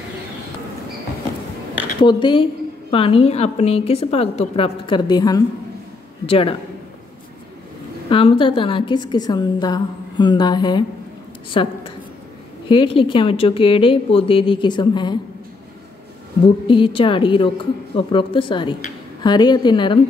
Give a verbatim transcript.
पौधे पानी अपने किस भाग तो प्राप्त करते हैं? जड़। अंब दा तना किस किस्म का हुंदा है? सख्त। हेठ लिखियां विचों किहड़े पौधे की किस्म है? बूटी, झाड़ी, रुख, उपरोक्त सारी। हरे अते नरम